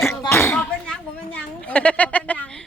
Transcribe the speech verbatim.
เป็นยังบ่เป็นยังเป็นยัง